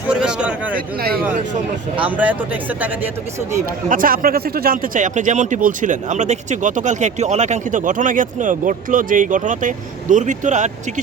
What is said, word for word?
পরিবেশ আমরা এত ট্যাক্সের টাকা দিয়ে তো কিছু দিই। আচ্ছা, আপনার কাছে একটু জানতে চাই, আপনি যেমনটি বলছিলেন, আমরা দেখেছি গতকালকে একটি অনাকাঙ্ক্ষিত ঘটনা ঘটলো, যেই ঘটনাতে দুর্বৃত্তরা চিকিৎসা